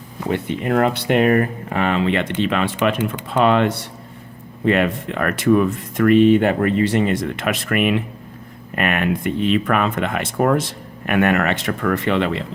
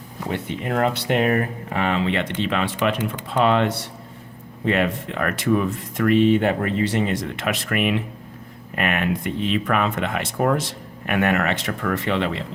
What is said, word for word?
with the interrupts there. Um, we got the debounce button for pause. We have our two of three that we're using is the touchscreen and the E E PROM for the high scores, and then our extra peripheral that we have